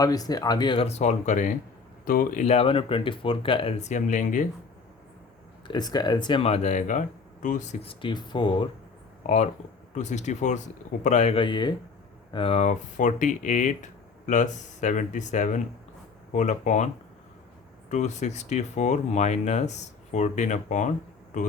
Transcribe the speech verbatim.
अब इसे आगे अगर सॉल्व करें तो इलेवन और ट्वेंटी फोर का एलसीएम लेंगे, तो इसका एलसीएम आ जाएगा टू सिक्सटी फोर और टू सिक्सटी फोर ऊपर आएगा ये forty eight plus seventy seven whole upon two sixty four minus fourteen upon